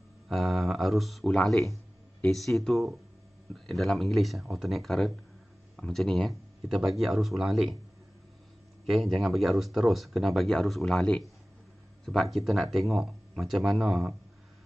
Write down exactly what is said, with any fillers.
uh, arus ulang-alik. A C tu dalam English alternate current. Macam ni eh. Kita bagi arus ulang-alik. Okey, jangan bagi arus terus, kena bagi arus ulang-alik. Sebab kita nak tengok macam mana